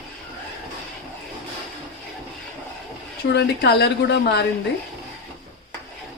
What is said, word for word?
చూడండి కలర్ కూడా మారింది.